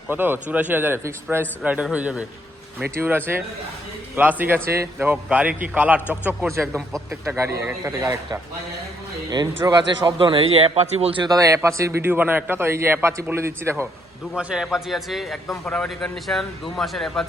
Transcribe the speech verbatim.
কত চুরাশি হাজারে ফিক্সড প্রাইস রাইডার হয়ে যাবে। মেটিউর আছে, ক্লাসিক আছে। দেখো গাড়ির কি কালার চকচক করছে একদম, প্রত্যেকটা গাড়ি এক একটা থেকে আরেকটা। এন্ট্রোক আছে সব ধরনের। এই যে অ্যাপাচি বলছিল দাদা, অ্যাপাচির ভিডিও বানাও একটা, তো এই যে অ্যাপাচি বলে দিচ্ছি। দেখো দু মাসের অ্যাপাচি আছে, একদম ফাটাফাটি কন্ডিশন, দু মাসের অ্যাপাচি।